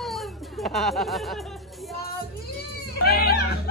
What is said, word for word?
Yummy!